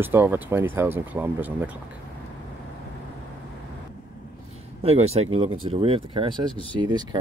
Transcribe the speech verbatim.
Just over twenty thousand kilometers on the clock. Now guys, taking a look into the rear of the car, so as you can see, this car